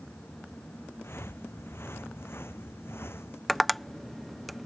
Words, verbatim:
(no speech)